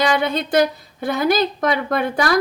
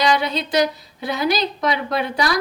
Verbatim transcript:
रहित रहने पर वरदान